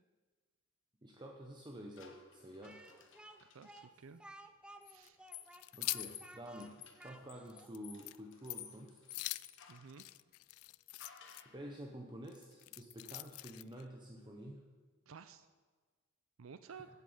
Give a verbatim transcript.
Ich glaube, das ist sogar die Salzpizza, ja. Krass, okay. Okay, dann Fachfragen zu Kultur und Kunst. Mhm. Welcher Komponist ist bekannt für die neunte Sinfonie? Was? Mozart?